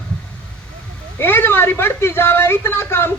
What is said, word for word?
as हमारी बढ़ती जावे, इतना काम